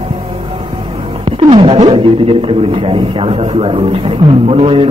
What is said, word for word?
itu judul cerita guరించి కానీ శ్యామశాస్త్రి వారి గురించి కానీ